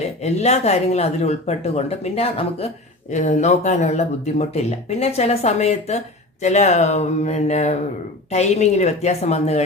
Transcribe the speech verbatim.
എല്ലാ കാര്യങ്ങളും അതിൽ ഉൾപ്പെട്ടുകൊണ്ട് പിന്നെ നമുക്ക് നോക്കാനുള്ള ബുദ്ധിമുട്ടില്ല. പിന്നെ ചില സമയത്ത് ചില പിന്നെ ടൈമിങ്ങിൽ വ്യത്യാസം വന്നു